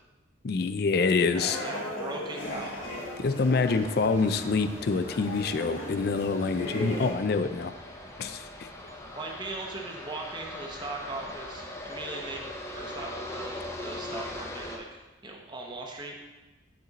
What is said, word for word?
Yeah, it is. Just imagine falling asleep to a T V show in another language. Oh, I know it now. Like being able to just walk into the stock office, immediately make or stock, the, the stock market, like, you know, on Wall Street.